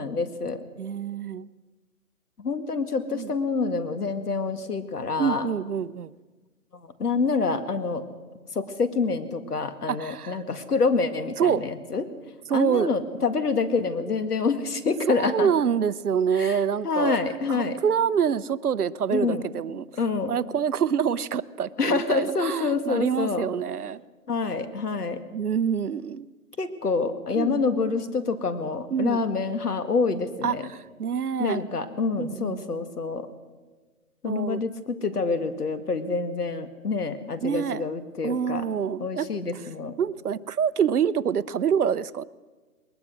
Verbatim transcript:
なんです。えー、本当にちょっとしたものでも全然美味しいから、なんならあの即席麺とかあのなんか袋麺みたいなやつ、あんなの食べるだけでも全然美味しいから。そうなんですよね。なんか、はいはい、カップラーメン外で食べるだけでも、うんうん、あれこれこんな美味しかったっけみたいなそうそうそうそうありますよね。はいはい。うん、結構山登る人とかもラーメン派多いですね。うん、ねなんかうんそうそうそう。その場で作って食べるとやっぱり全然ね味が違うっていうか、ね、美味しいですもん。なんですかね、空気のいいとこで食べるからですか。